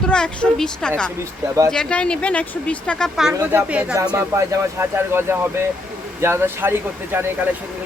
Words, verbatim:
মাত্র একশো বিশ টাকা, যেটাই নেবেন একশো বিশ টাকা পার গজে পেয়ে যাচ্ছেন। জামা পায়জামা সাত আট গজে হবে, যারা শাড়ি করতে চান এই কালেকশন